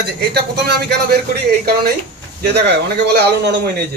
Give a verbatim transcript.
এটা প্রথমে আমি কেন বের করি এই কারণেই যে দেখায় অনেকে বলে আলু নরম হয়নি।